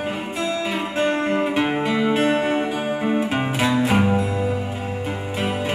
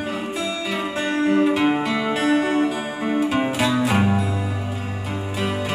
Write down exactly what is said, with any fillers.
(no speech)